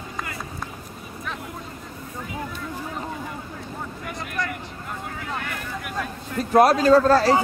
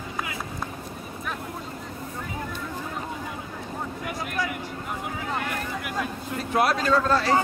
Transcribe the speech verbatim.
Keep driving whoever that is.